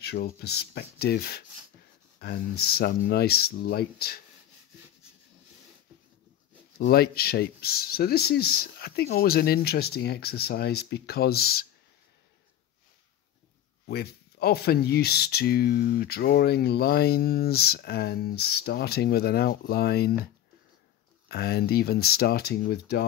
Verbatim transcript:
natural perspective and some nice light light shapes. So this is, I think, always an interesting exercise, because we're often used to drawing lines and starting with an outline and even starting with dark